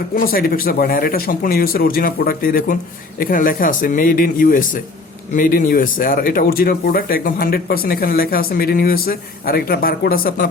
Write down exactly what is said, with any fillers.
কোনো side effects হয় না। আর এটা সম্পূর্ণ ইউএস এর অরিজিনাল প্রোডাক্ট। এই দেখুন এখানে লেখা আছে made in USA, made in USA. আর এটা অরিজিনাল প্রোডাক্ট একদম হান্ড্রেড পার্সেন্ট এখানে লেখা আছে মেড ইন ইউএসএ। আর একটা বারকোড আছে আপনার